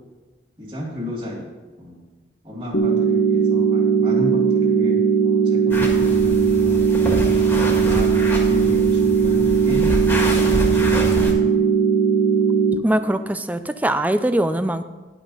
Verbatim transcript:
이자 근로자의 어, 엄마 아빠들을 위해서 많은, 많은 것들을 어, 제공해 정말 그렇겠어요. 특히 아이들이 오는 만큼